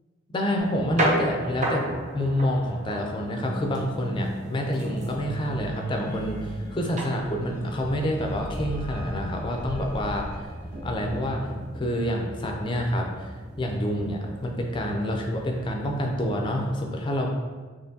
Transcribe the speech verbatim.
ได้ครับผมว่าแล้วแต่แล้วแต่มุมมองของแต่ละคนนะครับคือบางคนเนี่ยแม้แต่ยุงก็ไม่ฆ่าเลยครับแต่บางคนคือศาสนาพุทธมันเขาไม่ได้แบบว่าเคร่งขนาดนั้นนะครับว่าต้องแบบว่าอะไรเพราะว่าคืออย่างสัตว์เนี่ยครับอย่างยุงเนี่ยมันเป็นการเราถือว่าเป็นการป้องกันตัวเนาะสมมติถ้าเรา